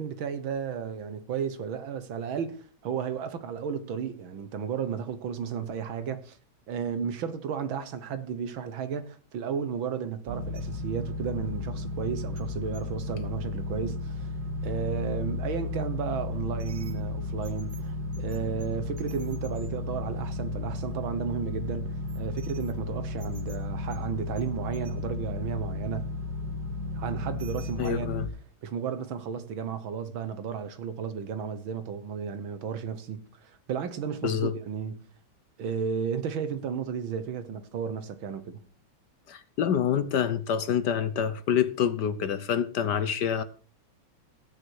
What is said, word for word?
بتاعي ده يعني كويس ولا لا، بس على الاقل هو هيوقفك على اول الطريق. يعني انت مجرد ما تاخد كورس مثلا في اي حاجه، آه، مش شرط تروح عند احسن حد بيشرح الحاجه في الاول، مجرد انك تعرف الاساسيات وكده من شخص كويس او شخص بيعرف يوصل المعلومه بشكل كويس. آم، ايا كان بقى اونلاين اوف لاين. فكره ان انت بعد كده تدور على الاحسن فالاحسن، طبعا ده مهم جدا. آه، فكره انك ما تقفش عند ح- عند تعليم معين او درجه علميه معينه، عن حد دراسي معين. ايوه. مش مجرد مثلا خلصت جامعه خلاص بقى انا بدور على شغل وخلاص بالجامعه، ما ازاي ما طو- ما- يعني ما اطورش نفسي. بالعكس ده مش مظبوط بالظبط. يعني. آه، انت شايف انت النقطه دي ازاي، فكره انك تطور نفسك يعني وكده؟ لا، ما هو انت انت اصلا انت انت في كلية طب وكده، فانت معلش